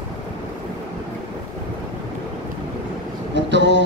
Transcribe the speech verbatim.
Muito